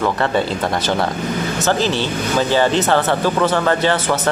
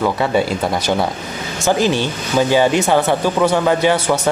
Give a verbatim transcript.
lokal dan internasional. Saat ini menjadi salah satu perusahaan baja swasta